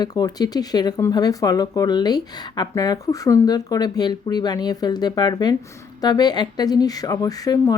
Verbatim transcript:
করছি ঠিক সেরকমভাবে ফলো করলেই আপনারা খুব সুন্দর করে ভেলপুরি বানিয়ে ফেলতে পারবেন। তবে একটা জিনিস অবশ্যই